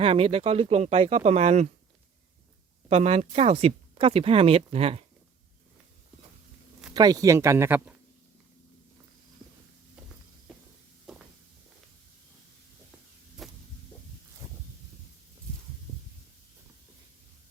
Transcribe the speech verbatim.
ห้าเมตรแล้วก็ลึกลงไปก็ประมาณประมาณเก้าสิบ เก้าสิบห้าเมตรนะฮะใกล้เคียงกันนะครับ